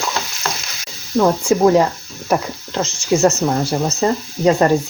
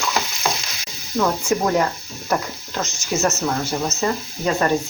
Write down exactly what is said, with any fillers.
Ну, от цибуля так трошечки засмажилася. Я зараз